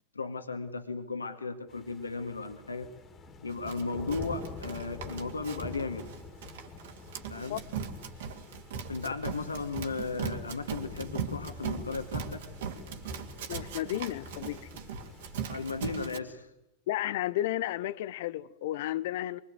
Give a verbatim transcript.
تروح مثلا انت في يوم الجمعه كده تاكل كبده جامد ولا حاجه، يبقى الموضوع آه، الموضوع بيبقى جامد. فاهم؟ انت عندك مثلا آه، اماكن بتحب تروحها في المنطقه بتاعتك؟ في مدينة يا صديقي. على المدينه انا اسف. لا احنا عندنا هنا اماكن حلوه، وعندنا هنا